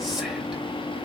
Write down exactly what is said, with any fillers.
Sad.